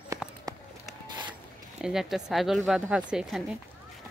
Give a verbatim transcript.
এই যে একটা ছাগল বাঁধা আছে এখানে।